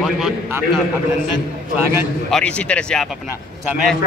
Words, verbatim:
बहुत बहुत आपका अभिनंदन, स्वागत और इसी तरह से आप अपना समय